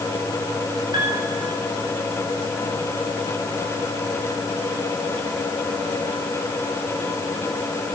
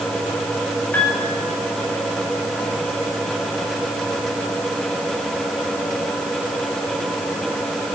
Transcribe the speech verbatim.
(no speech)